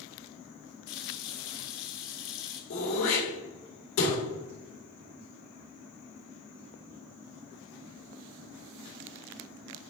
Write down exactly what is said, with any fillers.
(no speech)